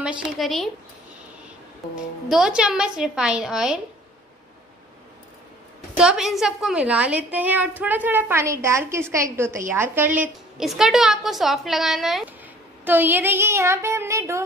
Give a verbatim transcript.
चम्मच के करीब, दो चम्मच रिफाइंड ऑयल। तो अब इन सबको मिला लेते हैं और थोड़ा थोड़ा पानी डाल के इसका एक डो तैयार कर लेते हैं। इसका डो आपको सॉफ्ट लगाना है। तो ये देखिए यहाँ पे हमने डो